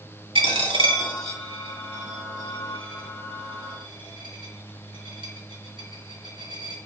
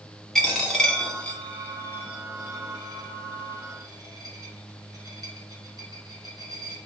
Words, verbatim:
(no speech)